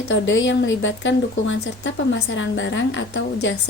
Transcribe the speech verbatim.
metode yang melibatkan dukungan serta pemasaran barang atau jasa